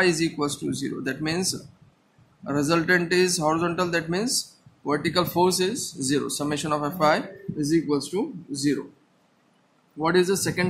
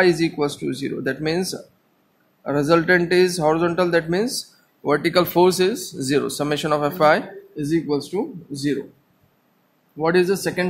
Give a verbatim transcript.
is equals to zero. That means resultant is horizontal, that means vertical force is zero. Summation of Fi is equals to zero. What is the second